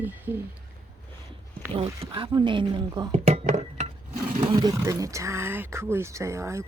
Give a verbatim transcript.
이것도 화분에 있는 거 옮겼더니 잘 크고 있어요. 아이고,